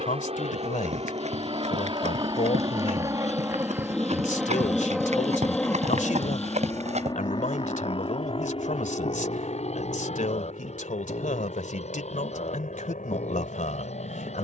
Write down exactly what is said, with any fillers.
passed through the glade, followed by poor Helena. And still she told him how she loved him, and reminded him of all his promises, and still he told her that he did not and could not love her, and